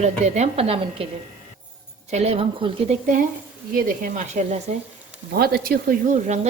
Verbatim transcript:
रख देते हैं हम पंद्रह मिनट के लिए। चलिए अब हम खोल के देखते हैं। ये देखें माशाल्लाह से बहुत अच्छी खुशबू, रंगत